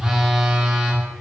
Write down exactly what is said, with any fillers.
(no speech)